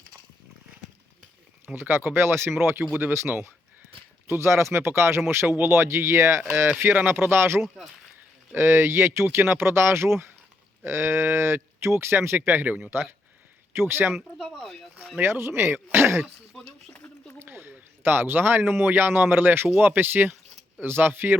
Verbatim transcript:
Ось така кобила, сім років буде весною. Тут зараз ми покажемо, що у Володі є фіра на продажу, є тюки на продажу. Тюк сімдесят п'ять гривень, так? Тюк сім... Я продавав, я знаю. Ну, я розумію. Так, в загальному я номер лишу в описі. За фіру